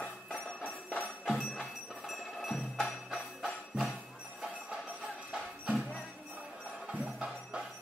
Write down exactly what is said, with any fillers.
(no speech)